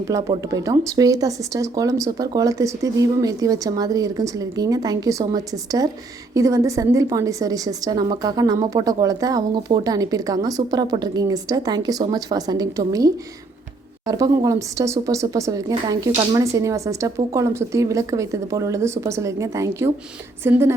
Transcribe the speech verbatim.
சிம்பிளாக போட்டு போயிட்டோம். ஸ்வேதா சிஸ்டர்ஸ் கோலம் சூப்பர், கோலத்தை சுற்றி தீபம் ஏற்றி வச்ச மாதிரி இருக்குன்னு சொல்லியிருக்கீங்க. Thank you so much sister. இது வந்து செந்தில் பாண்டீஸ்வரி சிஸ்டர், நமக்காக நம்ம போட்ட கோலத்தை அவங்க போட்டு அனுப்பியிருக்காங்க. சூப்பராக போட்டிருக்கீங்க sister. Thank you so much for sending to me. Karpagam கோலம் சிஸ்டர் சூப்பர் சூப்பர் சொல்லியிருக்கீங்க. தேங்க்யூ. கண்மணி சீனிவாசன் சிஸ்டர் பூக்கோளம் சுற்றி விளக்கு வைத்தது போல் உள்ளது, சூப்பர் சொல்லியிருக்கீங்க. தேங்க்யூ. சிந்து